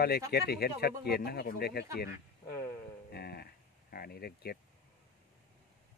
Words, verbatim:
เลขเจ็ดที่เห็นชัดเจนนะครับผมเลขชัดเจนอ่าอันนี้เลขเจ็ด